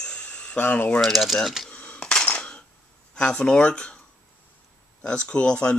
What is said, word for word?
I don't know where I got that. Half an orc. That's cool. I'll find